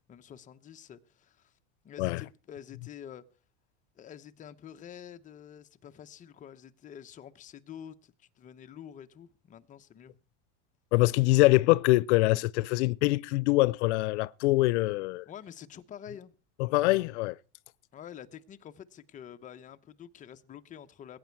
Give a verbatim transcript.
même soixante-dix. Elles Ouais. étaient, elles étaient, euh, elles étaient un peu raides, euh, c'était pas facile quoi. Elles étaient, elles se remplissaient d'eau, t- tu devenais lourd et tout. Maintenant c'est mieux. Ouais, parce qu'il disait à l'époque que, que la- ça te faisait une pellicule d'eau entre la, la peau et le. Ouais, mais c'est toujours pareil, hein. Pas pareil? Ouais. Ouais, la technique en fait, c'est que bah il y a un peu d'eau qui reste bloquée entre la